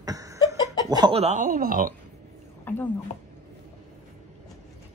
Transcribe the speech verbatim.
What was that all about? I don't know.